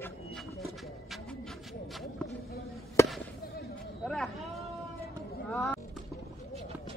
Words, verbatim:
그래. 아.